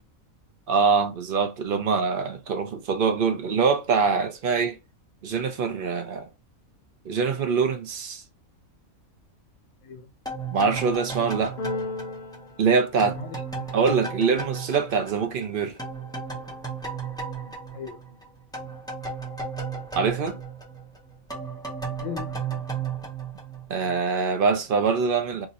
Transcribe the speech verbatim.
اه بالظبط، اللي هم كانوا في الفضاء دول، اللي هو بتاع اسمها ايه، جينيفر جينيفر لورنس. ايوه. معرفش هو ده اسمها ولا لا. اللي هي بتاعت، اقول لك اللي هي الممثله بتاعت ذا موكينج بيرد. ايوه. عارفها. مم. آه بس فبرضه ده من